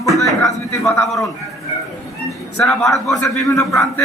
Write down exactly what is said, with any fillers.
সাম্প্রদায়িক রাজনীতির বাতাবরণ সারা ভারতবর্ষের বিভিন্ন প্রান্তে